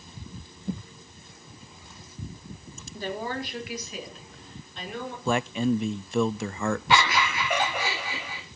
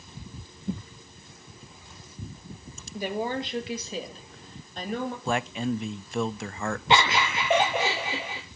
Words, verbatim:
The Warren shook his head. I know my... Black envy filled their hearts.